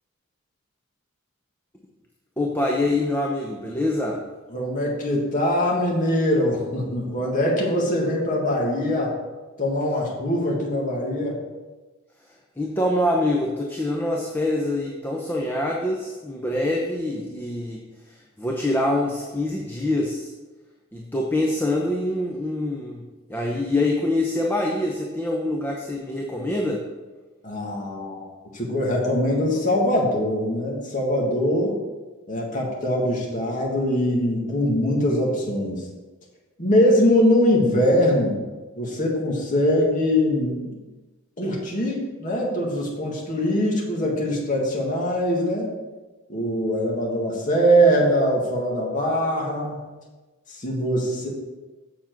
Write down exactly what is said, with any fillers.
Opa, e aí, meu amigo, beleza? Como é que tá, mineiro? Quando é que você vem para Bahia tomar uma chuva aqui na Bahia? Então, meu amigo, tô tirando umas férias aí tão sonhadas em breve e vou tirar uns quinze dias. E tô pensando em, em- aí, e aí conhecer a Bahia. Você tem algum lugar que você me recomenda? Ah, eu te recomendo Salvador, né? Salvador é a capital do estado e com muitas opções. Mesmo no inverno, você consegue curtir, né, todos os pontos turísticos, aqueles tradicionais, né? O Elevador Lacerda, o Farol da Barra. Se você